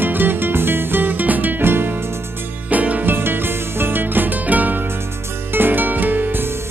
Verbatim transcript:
(no speech)